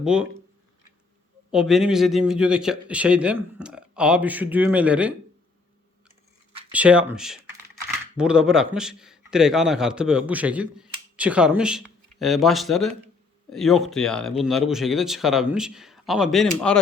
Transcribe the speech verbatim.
Bu o benim izlediğim videodaki şeydi. Abi şu düğmeleri şey yapmış. Burada bırakmış. Direkt anakartı böyle bu şekil çıkarmış. Başları yoktu yani. Bunları bu şekilde çıkarabilmiş. Ama benim aracım